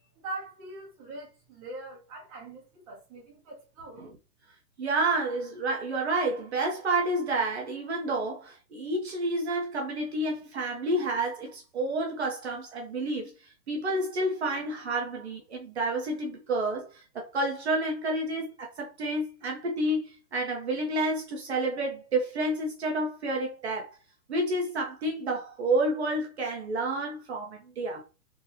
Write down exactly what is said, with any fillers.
That feels rich, layered, and endlessly fascinating to explore. Yeah, is right. You're right. The best part is that even though each region, community, and family has its own customs and beliefs, people still find harmony in diversity because the cultural encourages acceptance, empathy, and a willingness to celebrate difference instead of fearing them, which is something the whole world can learn from India.